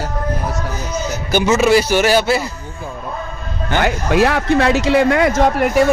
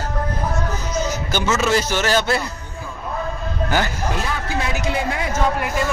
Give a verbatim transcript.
Computer waste हो रहे हैं यहाँ पे। भैया आपकी मेडिक्लेम है जो आप लेटे